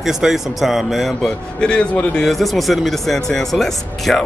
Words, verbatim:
It can stay some time, man, but it is what it is. This one's sending me to Santan, so let's go.